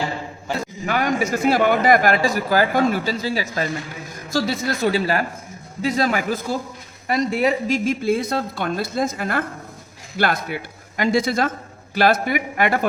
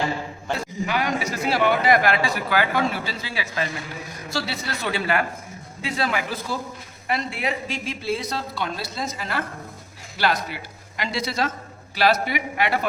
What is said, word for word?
Now I am discussing about the apparatus required for Newton's ring experiment. So this is a sodium lamp, this is a microscope, and there we, we place a convex lens and a glass plate, and this is a glass plate at a